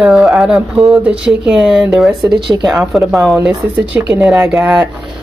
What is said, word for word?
So I done pulled the chicken, the rest of the chicken off of the bone. This is the chicken that I got.